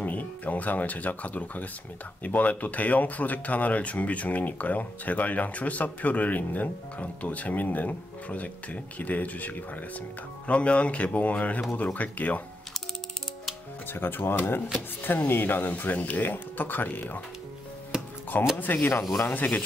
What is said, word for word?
영상을 제작하도록 하겠습니다. 이번에 또 대형 프로젝트 하나를 준비 중이니까요, 제갈량 출사표를 잇는 그런 또 재밌는 프로젝트 기대해 주시기 바라겠습니다. 그러면 개봉을 해보도록 할게요. 제가 좋아하는 스탠리라는 브랜드의 포터칼이에요. 검은색이랑 노란색의